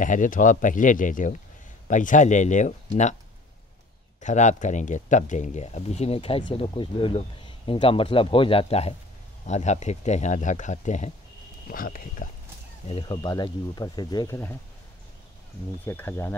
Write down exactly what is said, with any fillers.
ठहरे थोड़ा पहले दे दो, पैसा ले लो ना, ख़राब करेंगे तब देंगे। अब इसी में खैर चलो कुछ लोग इनका मतलब हो जाता है, आधा फेंकते हैं आधा खाते हैं। वहाँ फेंका, ये देखो बालाजी ऊपर से देख रहे हैं, नीचे खजाना